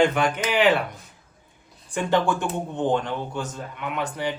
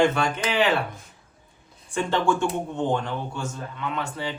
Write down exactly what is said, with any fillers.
Evakela. Senta kuthi ukukubona because mama snack